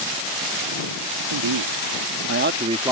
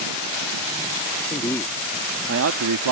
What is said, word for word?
Indeed. I ought to reach